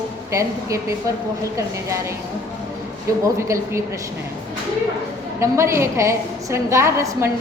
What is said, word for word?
Tenth के paper को हल करने जा रही हूँ, जो बहुविकल्पीय प्रश्न है। नंबर एक है श्रृंगार रस मंडल